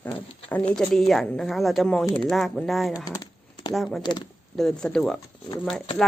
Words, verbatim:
อันนี้จะดีอย่างนะคะเราจะมองเห็นรากมันได้นะคะรากมันจะเดินสะดวกหรือไม่